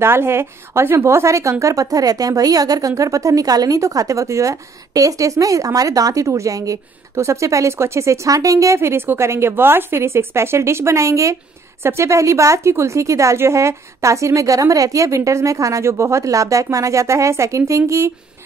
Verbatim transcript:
दाल है और इसमें बहुत सारे कंकर पत्थर रहते हैं। भाई अगर कंकर पत्थर निकाले नहीं तो खाते वक्त जो है टेस्ट टेस्ट में हमारे दांत ही टूट जाएंगे। तो सबसे पहले इसको अच्छे से छांटेंगे, फिर इसको करेंगे वॉश, फिर इसे एक स्पेशल डिश बनाएंगे। सबसे पहली बात कि कुल्थी की दाल जो है तासीर में गर्म रहती है, विंटर्स में खाना जो बहुत लाभदायक माना जाता है। सेकंड थिंग की